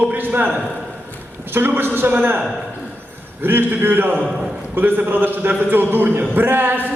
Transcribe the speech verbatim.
Обріч мене, що любиш лише мене. Гріх тобі, Уляно, коли це правда, що дерся цього дурня. Бреш!